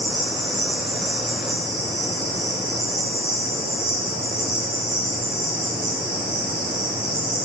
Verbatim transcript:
(no speech)